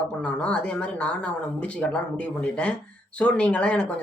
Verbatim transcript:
பண்ணானோ அதே மாதிரி நானும் அவனை முடிச்சு கட்டலான்னு முடிவு பண்ணிட்டேன். ஸோ நீங்களாம் எனக்கு கொஞ்சம்